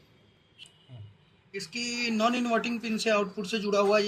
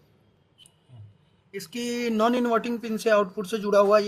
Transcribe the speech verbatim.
इसकी non inverting pin से output से जुड़ा हुआ